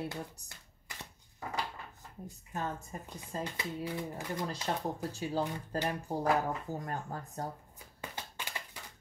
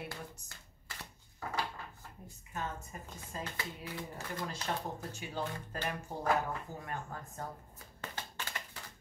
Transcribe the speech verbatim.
what these cards have to say for you. I don't want to shuffle for too long. If they don't fall out, I'll pull them out myself.